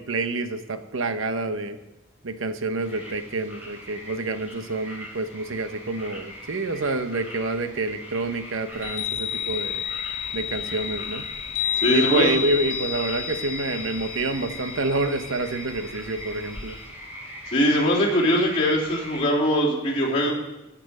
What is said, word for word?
playlist está plagada de, de canciones de Tekken, de que básicamente son pues música así como, sí, o sea, de que va de que electrónica, trance, ese tipo de, de canciones, ¿no? Sí, y, pues, y, y pues la verdad que sí me, me motivan bastante a la hora de estar haciendo ejercicio, por ejemplo. Sí, se me hace curioso que a veces jugamos videojuegos,